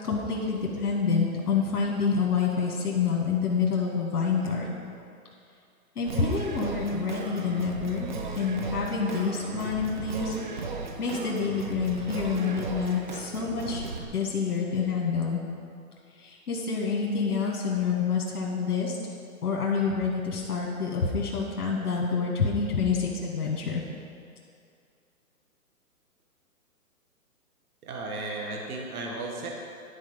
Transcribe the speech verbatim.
completely dependent on finding a Wi-Fi signal in the middle of a vineyard. I'm feeling more ready than ever, and having these planet players makes the daily grind here in Manila so much easier to handle. Is there anything else on your must-have list, or are you ready to start the official countdown to our twenty twenty-six adventure? Yeah, I, I think I'm all set.